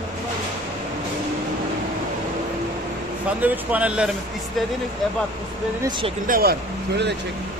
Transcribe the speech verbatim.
Sandviç panellerimiz istediğiniz ebat, istediğiniz şekilde var. Şöyle de çek.